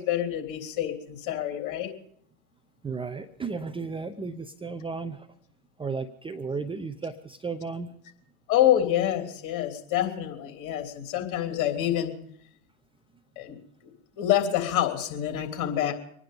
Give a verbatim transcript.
better to be safe than sorry, right? Right. You ever do that? Leave the stove on? Or like get worried that you've left the stove on? Oh, yes, yes, definitely, yes. And sometimes I've even left the house and then I come back